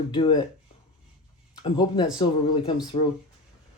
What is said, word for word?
do it. I'm hoping that silver really comes through.